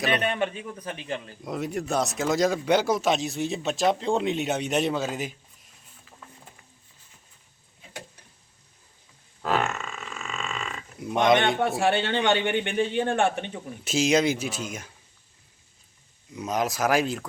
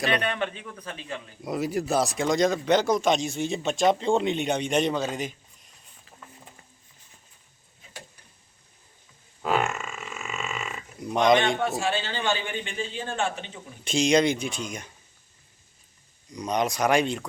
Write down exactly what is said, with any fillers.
Kilo ਜਿਹੜਾ ਮਰਜ਼ੀ ਕੋਈ ਤਸੱਲੀ ਕਰ ਲੈ। ਉਹ ਵੀ ਜੀ ਦਸ ਕਿਲੋ ਜੇ ਬਿਲਕੁਲ ਤਾਜੀ ਸੂਈ ਜੇ ਬੱਚਾ ਪਿਓਰ ਨੀਲੀ ਰਾਵੀ ਦਾ ਜੇ ਮਗਰ ਇਹਦੇ। ਮਾਲ ਵੀ ਆਪਾਂ ਸਾਰੇ ਜਣੇ ਵਾਰੀ ਵਾਰੀ ਬਿੰਦੇ ਜੀ ਇਹਨੇ ਲੱਤ ਨਹੀਂ ਚੁੱਕਣੀ। ਠੀਕ ਹੈ ਵੀਰ ਜੀ ਠੀਕ ਹੈ। ਮਾਲ ਸਾਰਾ ਹੀ ਵੀਰ